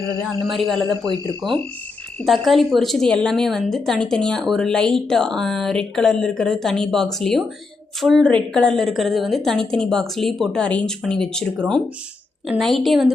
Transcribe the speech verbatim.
அந்த மாதிரி வேலை தான் போயிட்டுருக்கோம். தக்காளி பொரிச்சது எல்லாமே வந்து தனித்தனியாக ஒரு லைட்டாக ரெட் கலரில் இருக்கிறது தனி பாக்ஸ்லேயும் ஃபுல் ரெட் கலரில் இருக்கிறது வந்து தனித்தனி பாக்ஸ்லேயும் போட்டு அரேஞ்ச் பண்ணி வச்சுருக்குறோம். நைட்டே வந்து